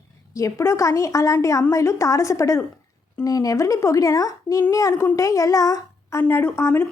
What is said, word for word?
ఎప్పుడో కానీ అలాంటి అమ్మాయిలు తారసపడరు. నేనెవరిని పొగిడానా నిన్నే అనుకుంటే ఎలా అన్నాడు ఆమెను